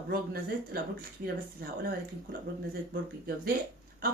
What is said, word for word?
ابراج نزلت، الابراج الكبيره بس اللي هقولها، ولكن كل ابراج نزلت برج الجوزاء